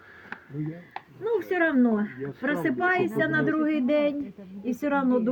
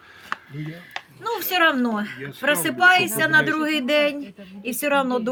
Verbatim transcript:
Ну, все одно, просипаєшся на другий день, і все одно